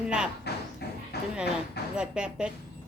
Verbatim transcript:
Lap. Ito na lang. Red pepper.